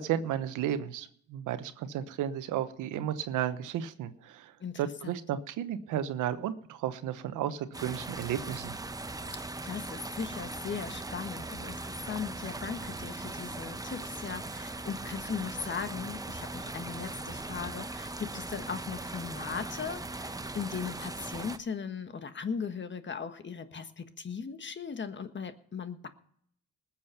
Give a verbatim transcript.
Patient meines Lebens. Beides konzentrieren sich auf die emotionalen Geschichten. Dort berichten Interessant. auch Klinikpersonal und Betroffene von außergewöhnlichen Erlebnissen. Das ist sicher sehr spannend und interessant. Ja, danke dir für diese Tipps, ja. Und kannst du mir noch sagen, ich habe noch eine letzte Frage, gibt es denn auch noch Formate, in denen Patientinnen oder Angehörige auch ihre Perspektiven schildern und man man